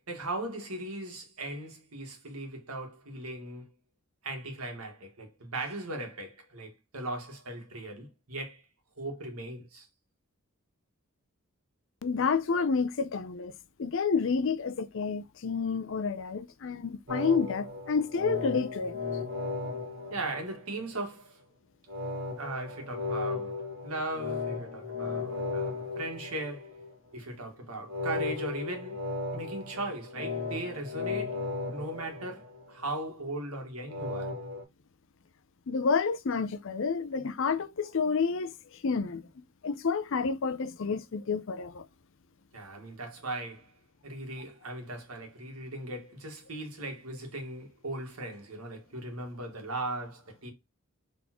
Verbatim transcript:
Like how the series ends peacefully without feeling anticlimactic. Like the battles were epic, like the losses felt real, yet hope remains. That's what makes it timeless. You can read it as a kid, teen, or adult and find depth and still relate to it. Yeah, and the themes of uh, if you talk about love, if you talk about uh, friendship, if you talk about courage, or even making choice, right? They resonate no matter how old or young you are. The world is magical, but the heart of the story is human. It's why Harry Potter stays with you forever. Yeah, I mean that's why reread. I mean that's why like rereading it, it just feels like visiting old friends. You know, like you remember the laughs, the tea.